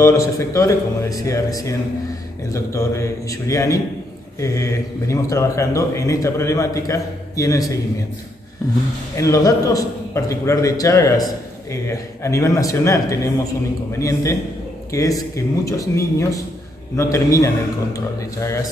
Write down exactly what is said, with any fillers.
Todos los efectores, como decía recién el doctor Giuliani, eh, venimos trabajando en esta problemática y en el seguimiento. Uh-huh. En los datos particular de Chagas, eh, a nivel nacional tenemos un inconveniente, que es que muchos niños no terminan el control de Chagas.